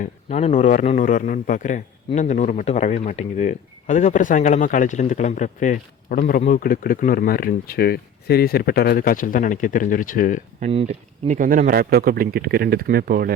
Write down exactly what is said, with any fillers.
நானும் நூறு வரணும் நூறு வரணும்னு பார்க்குறேன், இன்னும் அந்த நூறு மட்டும் வரவே மாட்டேங்குது. அதுக்கப்புறம் சாயங்காலமாக காலேஜ்லேருந்து கிளம்புறப்பே உடம்பு ரொம்ப கிடுக்கு கிடுக்குன்னு ஒரு மாதிரி இருந்துச்சு. சரி சரிப்பட்ட வராது காய்ச்சல் தான் நினைக்க தெரிஞ்சிருச்சு. அண்ட் இன்றைக்கி வந்து நம்ம ரேப்டோக்கு பிளிங்கிட்டுக்கு ரெண்டுத்துக்குமே போகல.